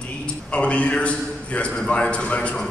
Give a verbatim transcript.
Over the years, he has been invited to lecture on